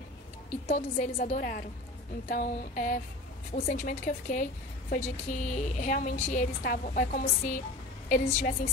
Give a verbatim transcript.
E todos eles adoraram. Então, é, o sentimento que eu fiquei foi de que realmente eles estavam... É como se eles estivessem